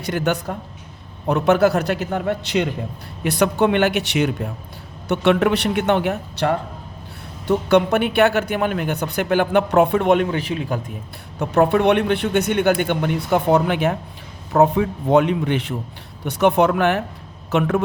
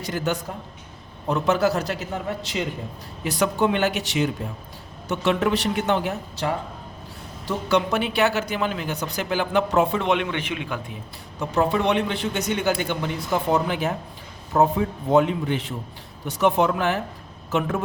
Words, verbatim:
सिर्फ दस का और ऊपर का खर्चा कितना रुपया, छः रुपया, ये सबको मिला के छः रुपया, तो कंट्रीब्यूशन कितना हो गया, चार। तो कंपनी क्या करती है मालूम है, सबसे पहले अपना प्रॉफिट वॉल्यूम रेशियो निकालती है। तो प्रॉफिट वॉल्यूम रेशियो कैसे निकालती है कंपनी, उसका फॉर्मूला क्या है, प्रॉफिट वॉल्यूम रेशियो। तो उसका फॉर्मूला है कंट्रीब्यूशन